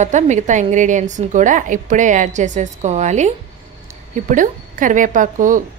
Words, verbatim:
తర్వాత మిగతా ఇంగ్రీడియంట్స్ని కూడా ఇప్పుడే యాడ్ చేసేసుకోవాలి. ఇప్పుడు కరివేపాకు